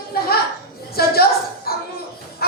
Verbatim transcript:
Lahat sa Diyos ang